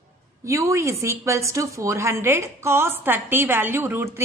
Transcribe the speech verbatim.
U is equals to four hundred, cos thirty value root three